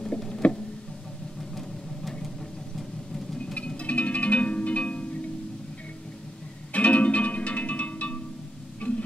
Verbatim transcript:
(no speech)